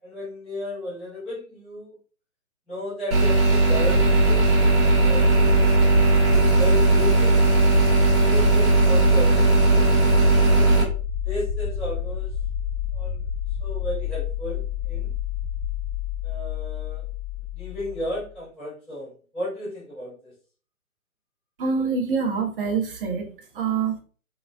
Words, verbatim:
And when you are vulnerable, you know that there is a current and there is a for others. So this is almost also very helpful in uh, leaving your comfort zone. What do you think about this? Uh, yeah, well said. Uh,